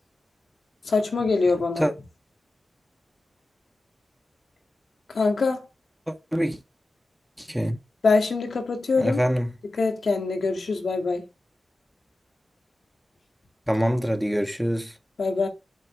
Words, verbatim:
Saçma geliyor bana. Kanka, Tabii ki. ben şimdi kapatıyorum. Efendim. Dikkat et kendine. Görüşürüz. Bay bay. Tamamdır, hadi görüşürüz. Bay bay.